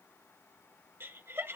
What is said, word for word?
(no speech)